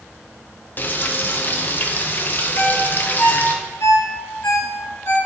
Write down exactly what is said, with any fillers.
(no speech)